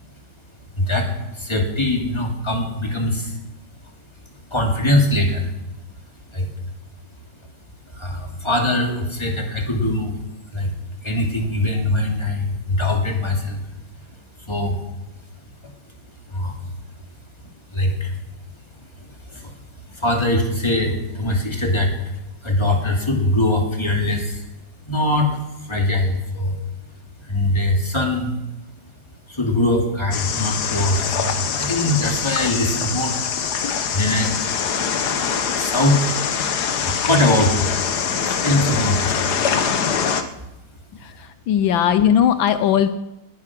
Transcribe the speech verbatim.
That safety you know come becomes confidence later. Like uh, father would say that I could do like anything even when I doubted myself. So like father used to say to my sister that a daughter should grow up fearless, not fragile. So and a son should grow up kind, not close. So I think that's why I listen more than I shout. What about you? Still something. Yeah, you know, I all